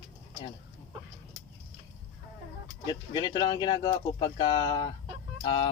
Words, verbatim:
Ayan. Ganito lang ang ginagawa ko pagka uh,